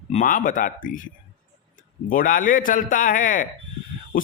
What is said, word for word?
माँ बताती है। घोड़ाले चलता है